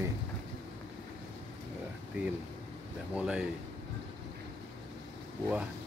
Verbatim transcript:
Tin udah mulai buah